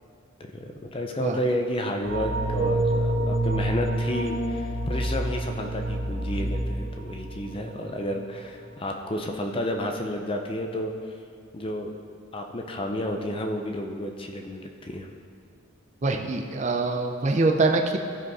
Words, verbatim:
तो मतलब इसका मतलब वाह! ये है कि हार्ड वर्क और आपकी मेहनत ही, परिश्रम ही सफलता की कुंजी है कहते हैं, तो वही चीज़ है। और अगर आपको सफलता जब हासिल लग जाती है तो जो आप में खामियां होती हैं ना वो भी लोगों को अच्छी लगने लगती हैं। वही अ, वही होता है ना कि